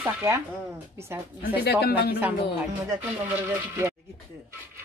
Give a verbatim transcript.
rusak ya. Hmm. Bisa, bisa nanti dia kembang dulu. Lagi. Mau jatuh nomor gitu.